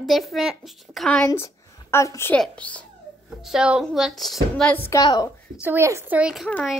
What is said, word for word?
different kinds of chips. So let's let's go. So we have three kinds.